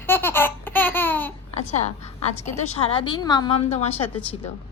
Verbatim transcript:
আচ্ছা, আজকে তো সারাদিন মাম্মাম তোমার সাথে ছিল।